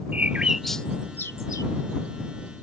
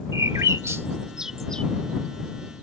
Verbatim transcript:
(no speech)